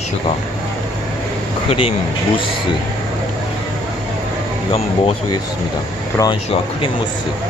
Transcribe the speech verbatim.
슈가, 크림 무스. 이거 한번 먹어보겠습니다. 브라운 슈가 크림 무스.